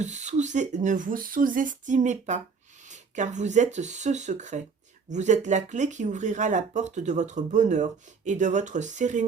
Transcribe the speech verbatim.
Sous, ne vous sous-estimez pas, car vous êtes ce secret. Vous êtes la clé qui ouvrira la porte de votre bonheur et de votre sérénité.